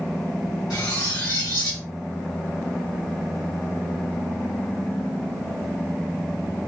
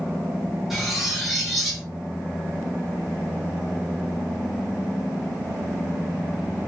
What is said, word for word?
(no speech)